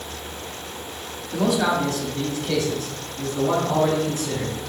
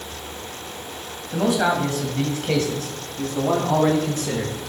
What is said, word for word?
The most obvious of these cases is the one already considered,